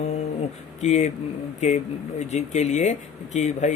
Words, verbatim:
कि के के लिए कि भाई